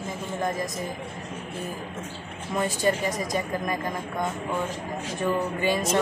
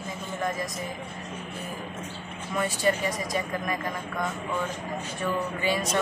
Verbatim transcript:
देखने को मिला, जैसे कि मॉइस्चर कैसे चेक करना है कनक का, और जो ग्रेन